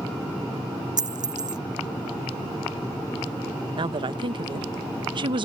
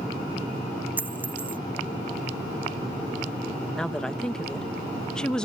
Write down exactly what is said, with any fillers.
Now that I think of it, she was